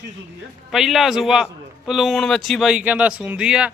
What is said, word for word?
ਪਹਿਲਾ ਸੂਆ ਪਲੂਣ ਵੱਛੀ ਬਾਈ ਕਹਿੰਦਾ ਸੁੰਦੀ ਆ।